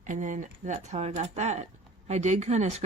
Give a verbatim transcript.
And then that's how I got that. I did kind of